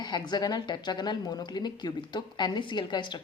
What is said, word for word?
Hexagonal, tetragonal, monoclinic, cubic. तो N A C L का structure